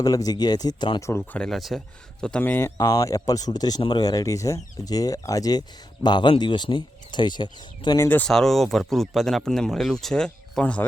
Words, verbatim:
અલગ અલગ જગ્યાએથી ત્રણ છોડ ઉખાડેલા છે. તો તમે આ એપલ સુડત્રીસ નંબર વેરાયટી છે જે આજે બાવન દિવસની થઈ છે. તો એની અંદર સારો એવો ભરપૂર ઉત્પાદન આપણને મળેલું છે. પણ હવે